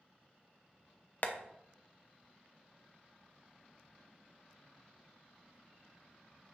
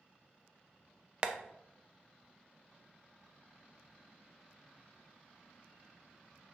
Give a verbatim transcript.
(no speech)